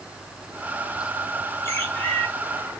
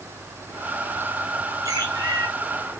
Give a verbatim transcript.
(no speech)